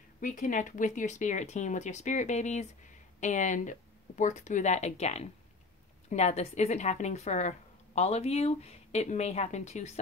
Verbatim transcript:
reconnect with your spirit team, with your spirit babies, and work through that again. Now, this isn't happening for all of you. It may happen to some